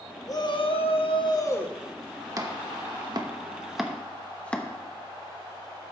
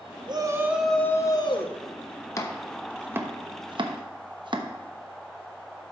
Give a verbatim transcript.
(no speech)